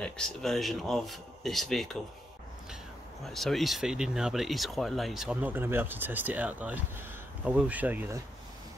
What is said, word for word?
Next version of this vehicle. Right, so it is fitted in now, but it is quite late, so I'm not going to be able to test it out, guys. I will show you though.